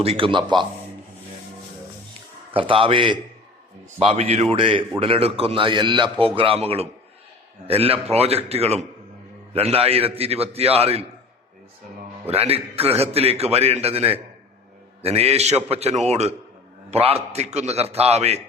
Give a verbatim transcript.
ഉദിക്കുന്നപ്പ കർത്താവേ, ബാബിജിയിലൂടെ ഉടലെടുക്കുന്ന എല്ലാ പ്രോഗ്രാമുകളും എല്ലാ പ്രോജക്റ്റുകളും രണ്ടായിരത്തി ഇരുപത്തിയാറിൽ ഒരനുഗ്രഹത്തിലേക്ക് വരേണ്ടതിന് ഞാൻ യേശുപ്പച്ചനോട് പ്രാർത്ഥിക്കുന്ന കർത്താവേ.